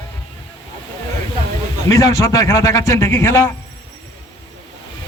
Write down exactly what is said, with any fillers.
মিজান সর্দার খেলা দেখাচ্ছেন, ঢেকি খেলা।